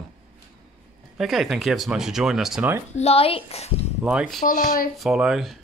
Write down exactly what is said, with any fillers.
Okay, thank you ever so much for joining us tonight. Like. Like. Follow. Follow.